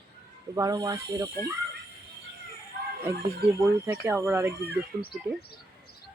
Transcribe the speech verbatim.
তো বারো মাস এরকম একদিক দিয়ে বড়ি থাকে, আবার আরেক দিক দিয়ে ফুল ফুটে।